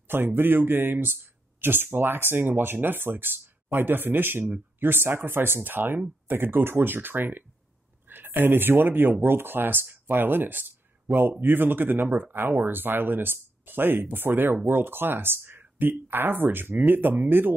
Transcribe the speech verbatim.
playing video games, just relaxing and watching Netflix, by definition, you're sacrificing time that could go towards your training. And if you want to be a world-class violinist, well, you even look at the number of hours violinists play before they are world-class. The average, the middle